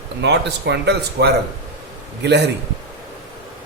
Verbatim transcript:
not squandle, squirrel, Gilahri.